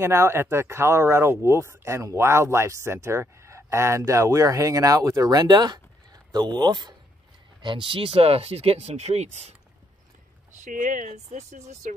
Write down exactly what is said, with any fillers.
Hanging out at the Colorado Wolf and Wildlife Center, and uh, we are hanging out with Arenda, the wolf, and she's uh she's getting some treats. She is. This is a